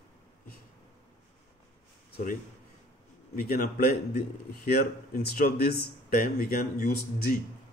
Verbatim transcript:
sorry, we can apply the, here instead of this term we can use G.